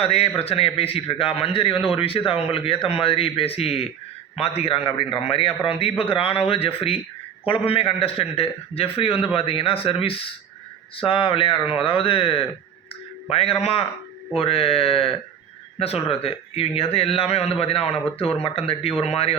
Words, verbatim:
அதே பிரச்சனையை பேசிகிட்டு இருக்கா. மஞ்சரி வந்து ஒரு விஷயத்தை அவங்களுக்கு ஏற்ற மாதிரி பேசி மாற்றிக்கிறாங்க அப்படின்ற மாதிரி. அப்புறம் தீபக், ராணவ், ஜெஃப்ரி குழப்பமே கண்டஸ்டண்ட்டு. ஜெஃப்ரி வந்து பார்த்திங்கன்னா சர்வீஸாக விளையாடணும், அதாவது பயங்கரமாக ஒரு என்ன சொல்கிறது, இவங்க வந்து எல்லாமே வந்து பார்த்திங்கன்னா அவனை பற்றி ஒரு மட்டம் தட்டி ஒரு மாதிரி